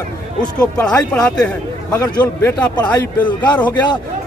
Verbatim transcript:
उसको पढ़ाई पढ़ाते हैं, मगर जो बेटा पढ़ाई बेरोजगार हो गया